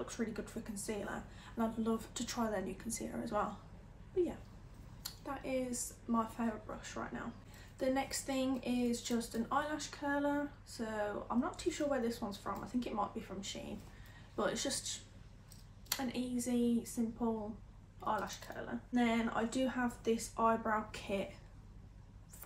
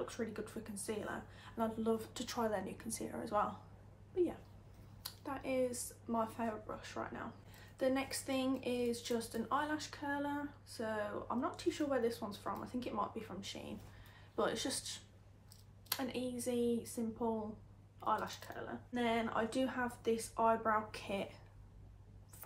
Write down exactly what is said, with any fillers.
looks really good for concealer, and I'd love to try their new concealer as well. But yeah, that is my favourite brush right now. The next thing is just an eyelash curler. So I'm not too sure where this one's from. I think it might be from Shein, but it's just an easy, simple eyelash curler. Then I do have this eyebrow kit